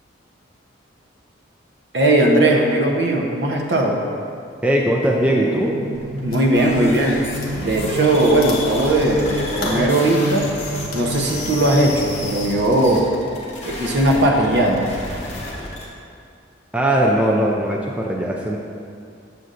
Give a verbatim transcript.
Hey Andrés, amigo mío, ¿cómo has estado? Hey, ¿cómo estás, Diego? ¿Y tú? Muy bien, muy bien. De hecho, bueno, acabo de, de comer ahorita. No sé si tú lo has hecho, pero yo hice una parrillada. Ah, no, no, no he hecho parrilla. Hace